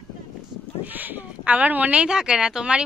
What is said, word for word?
আমার মনেই থাকে না, তোমারই